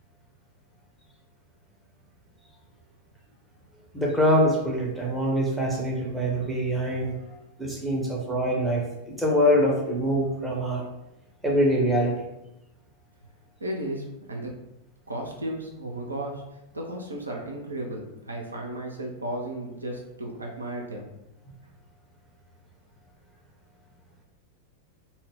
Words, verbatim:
The crowd is brilliant. I'm always fascinated by the behind the scenes of royal life. It's a world of removed from our everyday reality. It is, and the costumes, oh my gosh, the costumes are incredible. I find myself pausing just to admire them.